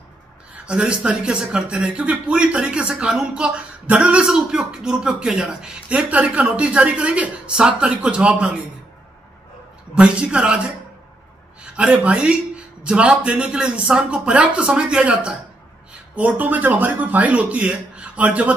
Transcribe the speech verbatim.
अगर इस तरीके से करते रहे, क्योंकि पूरी तरीके से कानून को धड़ल्ले से उपयोग दुरुपयोग किया जा रहा है। एक तारीख का नोटिस जारी करेंगे, सात तारीख को जवाब मांगेंगे। बहिजी का राज है। अरे भाई, जवाब देने के लिए इंसान को पर्याप्त समय दिया जाता है। कोर्टों में जब हमारी कोई फाइल होती है और जब